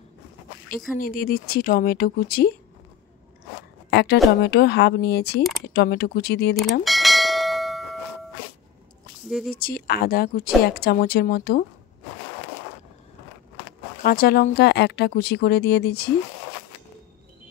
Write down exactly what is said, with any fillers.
এখানে দিয়ে দিচ্ছি টমেটো কুচি, একটা টমেটোর হাফ নিয়েছি, টমেটো কুচি দিয়ে দিলাম। দিয়ে দিচ্ছি আদা কুচি এক চামচের মতো, কাঁচা লঙ্কা একটা কুচি করে দিয়ে দিচ্ছি,